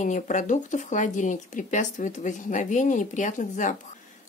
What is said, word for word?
Хранение продуктов в холодильнике препятствует возникновению неприятных запахов.